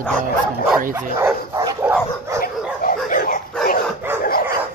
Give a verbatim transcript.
The dog's going crazy.